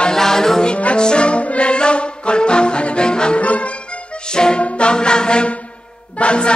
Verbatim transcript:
הללו התעקשו ללא כל פחד ואמרו שטוב להם בצבא.